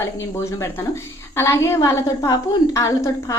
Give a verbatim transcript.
వాళ్ళకి నేను భోజనం పెడతాను. అలాగే వాళ్ళతో పాపు వాళ్ళతో